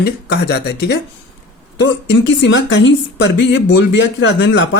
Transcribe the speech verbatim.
कहा जाता है। ठीक है, तो इनकी सीमा कहीं पर भी ये बोल दिया कि राजधानी ला